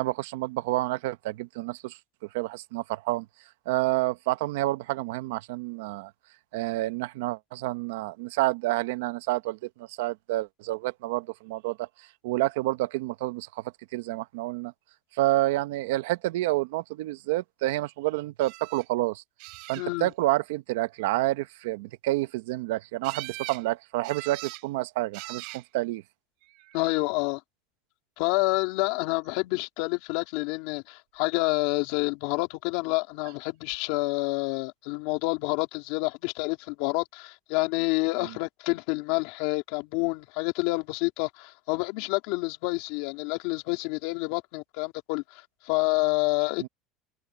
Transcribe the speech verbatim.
باخش المطبخ وباعمل أكلة بتعجبني والناس تشكر فيها باحس إن أنا فرحان. آآ فأعتقد إن هي برضه حاجة مهمة عشان آآ إن إحنا مثلًا نساعد أهالينا، نساعد والدتنا، نساعد زوجاتنا برضه في الموضوع ده، والأكل برضه أكيد مرتبط بثقافات كتير زي ما إحنا قُلنا. فيعني الحتّة دي أو النقطة دي بالذات هي مش مجرد إن أنت بتاكل وخلاص، فأنت إمم. بتاكل وعارف قيمة الأكل، عارف بتتكيّف إزاي من الأكل. يعني أنا واحد بيستطعم الأكل، فما باحبش الأكل يكون ناقص حاجة، ما باحبش يكون في تأليف. أيوه آه. فلأ، أنا ما باحبش التأليف في الأكل، لإن حاجة زي البهارات وكده لأ، أنا ما باحبش الموضوع البهارات الزيادة، ما باحبش تأليف في البهارات، يعني إمم. آخرك فلفل، ملح، كمون، الحاجات اللي هي البسيطة، وما باحبش الأكل الspicy يعني الأكل الspicy بيتعب لي بطني والكلام ده كله، ف إمم.